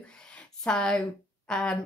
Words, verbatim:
So um,